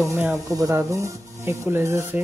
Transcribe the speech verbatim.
तो मैं आपको बता दूं, एक्वलाइजर से